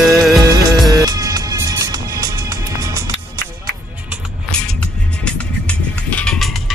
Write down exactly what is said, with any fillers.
(no speech)